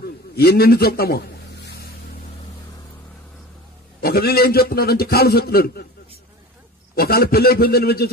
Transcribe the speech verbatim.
ఎన్ని చూస్తామో. ఒకళ్ళు ఏం చూస్తున్నాడు అంటే కాలు చూస్తున్నాడు. ఒకవేళ పెళ్లి అయిపోయిందని వచ్చి